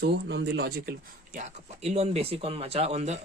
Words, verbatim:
so ನಮ್ದು logical ಯಾಕಪ್ಪ ಇಲ್ಲೊಂದು ಬೇಸಿಕ್ ಒಂದು ಮಜಾ ಒಂದು